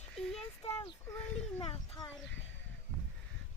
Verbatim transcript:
I jestem w Luna Park.